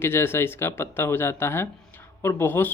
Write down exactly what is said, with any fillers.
के जैसा इसका पत्ता हो जाता है और बहुत